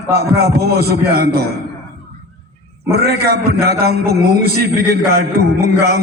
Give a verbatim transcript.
Pak Prabowo Subianto. Mereka pendatang pengungsi bikin gaduh, mengganggu.